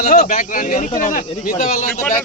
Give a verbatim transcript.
back రండి మిగతా వాళ్ళంతా బ్యాక్